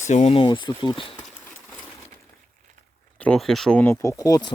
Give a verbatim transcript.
Воно ось тут трохи, що воно покоцано.